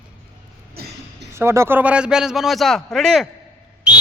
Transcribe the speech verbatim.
सव्वा डोकर उभा राहायचं, बॅलन्स बनवायचा. रेडी.